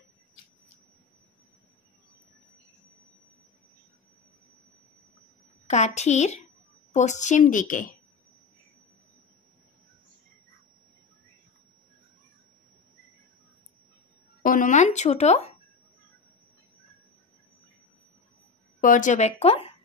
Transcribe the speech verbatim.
কাঠির পশ্চিম দিকে। অনুমান ছোট, পর্যবেক্ষণ